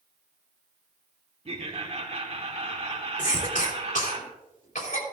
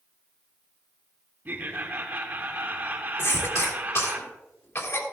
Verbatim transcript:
(no speech)